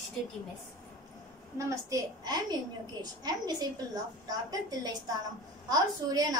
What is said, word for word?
Study Mess. Namaste, I am Yogesh. I am disciple of Doctor Thillaisthanam or Surya